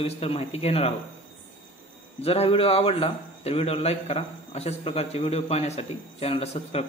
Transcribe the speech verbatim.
सविस्तर माहिती घेणार आहोत। जर हा व्हिडिओ आवडला तर व्हिडिओला लाईक करा। अशाच प्रकारचे व्हिडिओ पाहण्यासाठी चॅनलला सबस्क्राइब